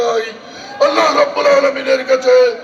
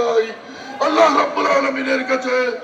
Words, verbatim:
আল্লাহ রাব্বুল আলামিনের কাছে